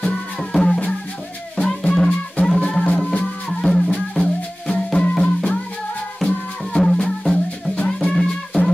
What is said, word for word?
(no speech)